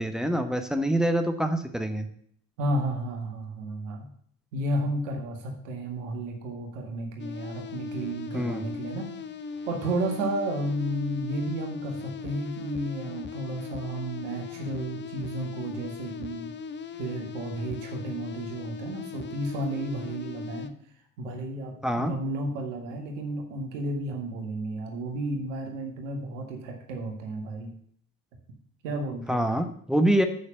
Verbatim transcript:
दे रहे हैं ना, वैसा नहीं रहेगा तो कहाँ से करेंगे। हाँ हाँ हाँ हाँ हाँ हाँ। ये हम करवा सकते हैं मोहल्ले को वो करने के लिए यार, अपनी क्लीनिंग करवाने के हम्म। लिए ना। और थोड़ा सा अम, ये भी हम कर सकते हैं कि अ, थोड़ा सा हम नेचुरल चीज़ों को, जैसे कि पेड़ पौधे छोटे मोटे जो होते हैं ना, सौ पीस वाले ही भले ही लगाएं, भले ही आप हाँ। गमलों पर लगाएं, लेकिन उनके लिए भी हम बोलेंगे यार, वो भी इन्वायरमेंट में बहुत इफेक्टिव होते हैं भाई। क्या बोलते हो? हाँ वो भी है।